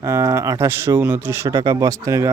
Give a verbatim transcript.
আঠাশশো উনত্রিশশো টাকা বস্তা নেবে।